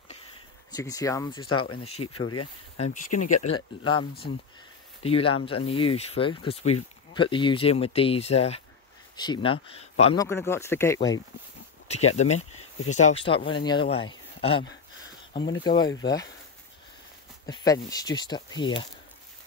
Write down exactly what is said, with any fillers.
As you can see, I'm just out in the sheep field again. I'm just going to get the lambs and the ewe lambs and the ewes through, because we've put the ewes in with these uh, sheep now. But I'm not going to go up to the gateway to get them in, because they'll start running the other way. Um, I'm going to go over the fence just up here.